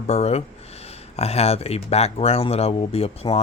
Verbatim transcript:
burrow. I have a background that I will be applying